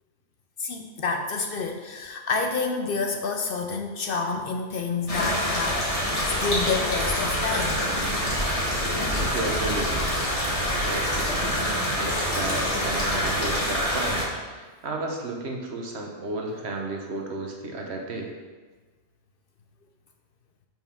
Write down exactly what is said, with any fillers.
See, that's the spirit. I think there's a certain charm in things that have stood the test of time. Absolutely. Like sometimes the nostalgia is fun. I was looking through some old family photos the other day.